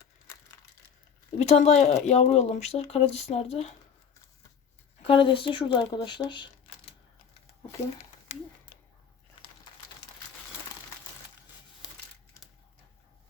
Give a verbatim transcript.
Bir tane daha yavru yollamışlar. Karides nerede? Karides de şurada arkadaşlar. Bakın.